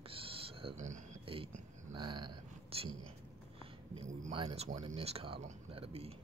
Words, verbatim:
seven, eight, nine, ten. Then we minus one in this column. That'll be